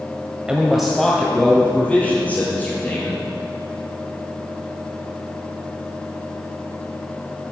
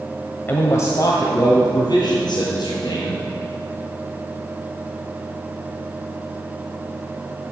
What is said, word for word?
And we must stock it well with provisions, said Mister Damon.